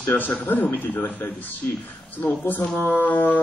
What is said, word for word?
していらっしゃる方にも見ていただきたいですし、そのお子様